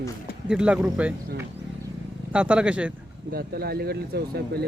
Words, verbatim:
दीड लाख रुपये. दाताला कसे आहेत? दाताला अलीकडले चौसा पहिले